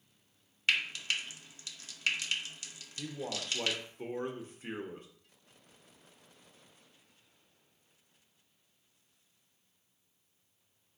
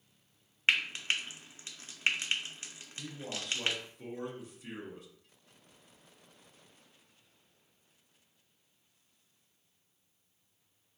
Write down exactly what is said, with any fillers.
He walks like Thor the Fearless.